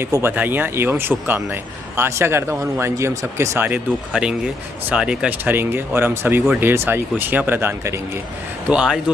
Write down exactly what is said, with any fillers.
को बधाइयाँ एवं शुभकामनाएं। आशा करता हूँ हनुमान जी हम सबके सारे दुख हरेंगे, सारे कष्ट हरेंगे और हम सभी को ढेर सारी खुशियाँ प्रदान करेंगे। तो आज